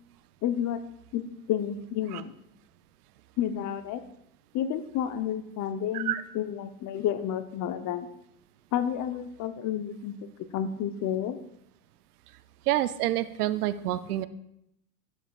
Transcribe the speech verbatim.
is what keeps things human. Without it, even small understandings feel like major emotional events. Have you ever felt a relationship become too serious? Yes, and it felt like walking.